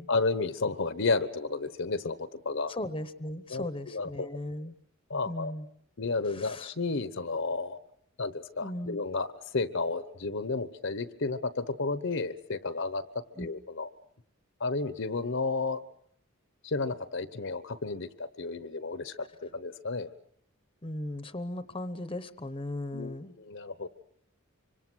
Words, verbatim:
ある意味その方がリアルってことですよね、その言葉が。そうですね、なそうですなるほど。ね。はあはあ。うん。リアルだし、その、なんてんすか、自うん。分が成果を自分でも期待できてなかったところで、成果が上がったってうん。いう、この、ある意味自分の知らなかった一面を確認できたっていう意味でも嬉しかったという感じですかね。うん、そんな感じですかうん、ね。なるほど。